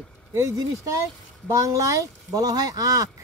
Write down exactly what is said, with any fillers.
এই জিনিসটাই বাংলায় বলা হয় আখ।